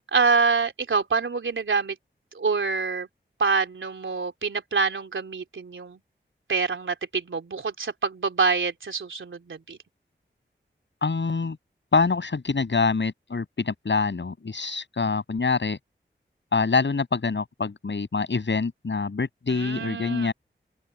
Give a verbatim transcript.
Ah, ikaw paano mo ginagamit or paano mo pinaplanong gamitin yung perang natipid mo bukod sa pagbabayad sa susunod na bill? Ang paano ko siya ginagamit or pinaplano is ka kunyari, ah, lalo na 'pag ano, kapag may mga event na birthday or Hmm, ganyan,